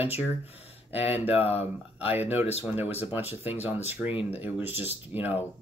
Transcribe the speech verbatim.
adventure. And um, I had noticed when there was a bunch of things on the screen, it was just, you know,